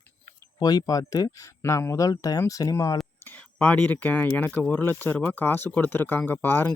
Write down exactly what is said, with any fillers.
போய் பார்த்து, நான் முதல் டைம் சினிமாவில் பாடியிருக்கேன், எனக்கு ஒரு லட்ச ரூபா காசு கொடுத்துருக்காங்க பாருங்க